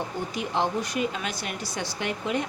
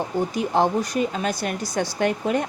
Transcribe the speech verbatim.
অতি অবশ্যই আমার চ্যানেলটি সাবস্ক্রাইব করে